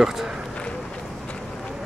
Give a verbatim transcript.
lucht.